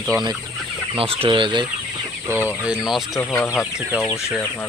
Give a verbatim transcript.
তো অনেক নষ্ট হয়ে যায়। তো এই নষ্ট হওয়ার হাত থেকে অবশ্যই আপনার